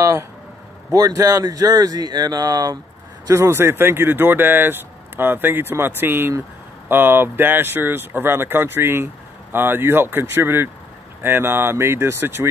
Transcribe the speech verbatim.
Uh, Bordentown, New Jersey, and um, just want to say thank you to DoorDash. Uh, thank you to my team of Dashers around the country. Uh, you helped contribute and uh, made this situation